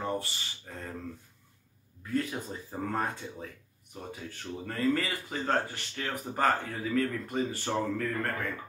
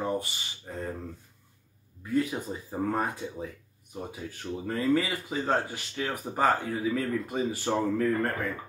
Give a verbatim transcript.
Ralph's um, beautifully, thematically thought out solo. Now he may have played that just straight off the bat, you know, they may have been playing the song and maybe Mick went,